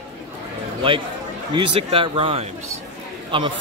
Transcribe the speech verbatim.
Like music that rhymes. I'm a